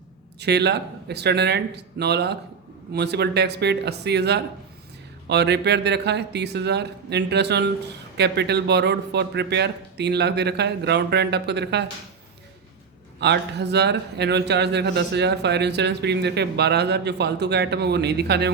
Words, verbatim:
छः lakh, standard rent नौ lakh, municipal tax paid अस्सी हज़ार और रिपेयर दे रखा है तीस हज़ार, interest on capital borrowed for prepare तीन लाख दे रखा है, ग्राउंड रेंट आपको दे रखा है आठ हज़ार, एनुअल चार्ज दे रखा है दस हज़ार, फायर इंश्योरेंस प्रीमियम दे रखा है बारह हज़ार। जो फालतू का आइटम है वो नहीं दिखाने